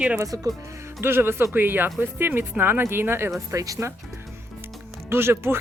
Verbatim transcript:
Шкіра високо, дуже високої якості, міцна, надійна, еластична. Дуже пухка.